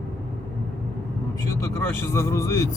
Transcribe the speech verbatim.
Взагалі-то краще загрузитися.